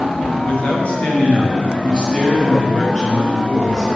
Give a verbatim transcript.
Without standing up, he stared in the direction of the voice.